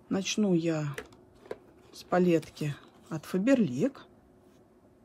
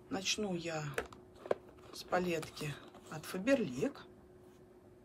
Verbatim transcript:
Начну я с палетки от Faberlic.